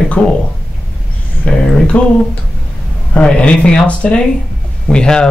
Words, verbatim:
Very cool. Very cool. All right, anything else today? We have